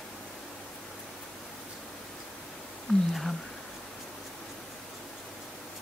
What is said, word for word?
Ja.